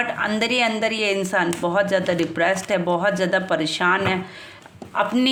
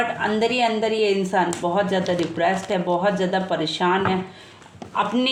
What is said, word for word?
अंदर ही अंदर ये इंसान बहुत ज़्यादा डिप्रेस्ड है, बहुत ज़्यादा परेशान है, अपने